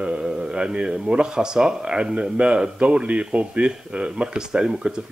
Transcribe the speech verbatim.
يعني ملخصة عن ما الدور اللي يقوم به مركز التعليم المكثف